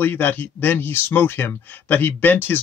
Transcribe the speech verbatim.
that he then he smote him, that he bent his